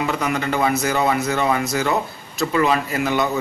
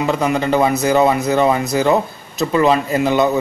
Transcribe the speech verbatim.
number തന്നിട്ടുണ്ട് one zero one zero one zero triple one എന്നുള്ള